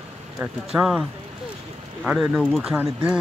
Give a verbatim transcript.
At the time, I didn't know what kind of dance.